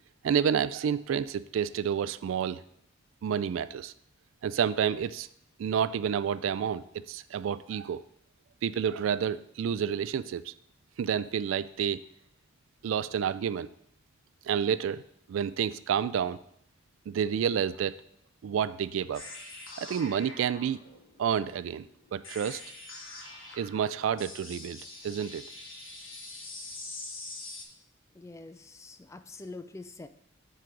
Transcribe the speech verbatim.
And even I've seen friendship tested over small money matters. And sometimes it's not even about the amount, it's about ego. People would rather lose the relationships than feel like they lost an argument. And later, when things calm down, they realize that what they gave up. I think money can be earned again, but trust is much harder to rebuild, isn't it? Yes, absolutely said.